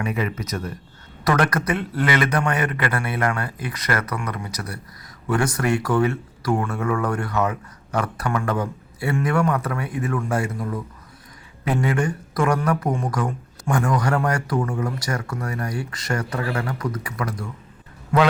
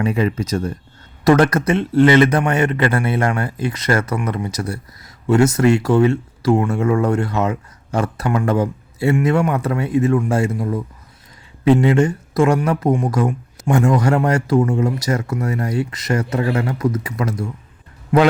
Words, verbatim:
പണി കഴിപ്പിച്ചത്. തുടക്കത്തിൽ ലളിതമായ ഒരു ഘടനയിലാണ് ഈ ക്ഷേത്രം നിർമ്മിച്ചത്. ഒരു ശ്രീകോവിൽ, തൂണുകളുള്ള ഒരു ഹാൾ, അർത്ഥമണ്ഡപം എന്നിവ മാത്രമേ ഇതിലുണ്ടായിരുന്നുള്ളൂ. പിന്നീട് തുറന്ന പൂമുഖവും മനോഹരമായ തൂണുകളും ചേർക്കുന്നതിനായി ക്ഷേത്രഘടന പുതുക്കിപ്പണിതു.